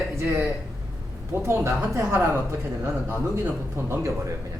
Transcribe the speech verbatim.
이제 보통 나한테 하라면 어떻게 되냐면 나는 나누기는 보통 넘겨버려요. 그냥